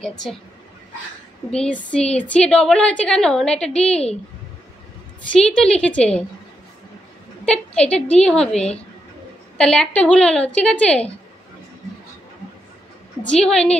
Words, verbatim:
গেছে। B C C double হয়েছে কেন? না এটা ডি, সি তো লিখেছে, এটা ডি হবে, তাহলে একটা ভুল হলো। ঠিক আছে, জি হয়নি।